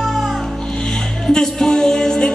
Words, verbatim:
Después de